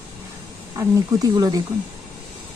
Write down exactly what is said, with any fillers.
আর নিকুতিগুলো দেখুন,